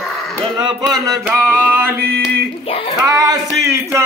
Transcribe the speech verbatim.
गलबन झाली काशीच